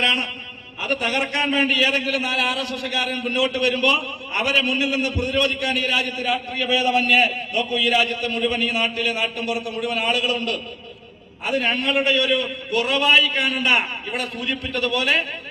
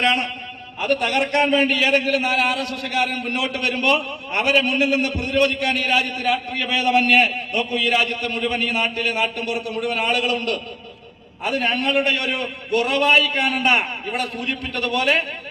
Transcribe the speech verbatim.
അത് തകർക്കാൻ വേണ്ടി ഏതെങ്കിലും നാല് ആർ എസ് എസ്സുകാരൻ മുന്നോട്ട് വരുമ്പോ അവരെ മുന്നിൽ നിന്ന് പ്രതിരോധിക്കാൻ ഈ രാജ്യത്ത് രാഷ്ട്രീയ ഭേദമന്യേ നോക്കൂ, ഈ രാജ്യത്ത് മുഴുവൻ, ഈ നാട്ടിലെ നാട്ടും പുറത്ത് മുഴുവൻ ആളുകളുണ്ട്. അത് ഞങ്ങളുടെ ഒരു കുറവായി കാണണ്ട. ഇവിടെ സൂചിപ്പിച്ചതുപോലെ